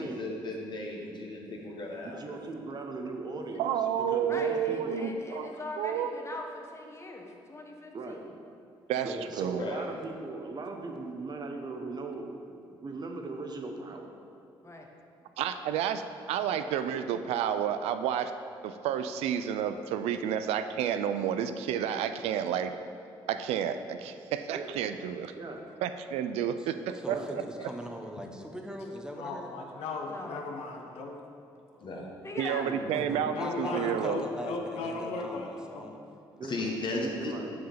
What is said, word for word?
The, the negative you didn't think we're going to have. You're keep grabbing a new audience. Oh, right. It, it, it's already been out for ten years, twenty fifteen. Right. That's so, true. So a lot of people, a lot of people might not even know, remember the original Power. Right. I that's I like the original Power. I watched the first season of Tariq, and that's I can't no more. This kid, I, I can't like. I can't. I can't. I can't do it. I can't do it. So I think it's coming on with like superheroes. Is that what I heard? No, never mind. Don't. Nah. He already came out with superheroes. See, then.